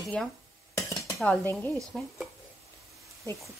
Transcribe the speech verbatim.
डाल देंगे इसमें, देख सकते